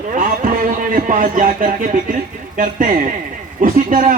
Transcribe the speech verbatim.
आप लोगों के पास जाकर के वितरित करते हैं। उसी तरह